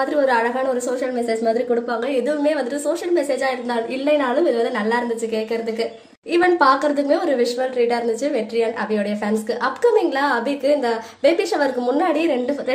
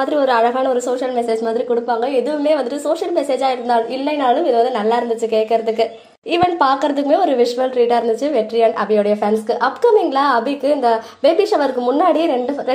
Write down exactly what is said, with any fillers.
மாதிரி ஒரு அழகான ஒரு சோஷியல் மெசேஜ் மாதிரி கொடுப்பாங்க. எதுவுமே வந்துட்டு சோஷியல் மெசேஜா இருந்தாலும் இல்லைனாலும் இது வந்து நல்லா இருந்துச்சு கேட்கறதுக்கு. ஈவன் பாக்குறதுக்குமே ஒரு விஷுவல் ட்ரீட்டா இருந்துச்சு வெற்றி அண்ட் அபியோடைய ஃபேன்ஸ்க்கு. அப்கமிங்ல அபிக்கு இந்த பேபி ஷவருக்கு முன்னாடி ரெண்டு